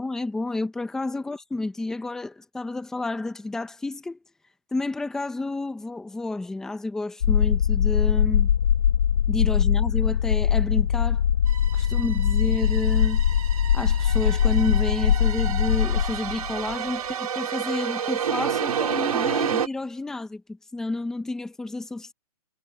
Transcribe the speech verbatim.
bom, é bom. Eu, por acaso, eu gosto muito. E agora estavas a falar de atividade física, também, por acaso, vou vou ao ginásio, gosto muito de de ir ao ginásio. Eu até, a brincar, costumo dizer, eh, às pessoas quando me veem a fazer de a fazer bricolagem, que para fazer o que eu faço eu tenho de de ir ao ginásio, porque senão não não tinha força suficiente.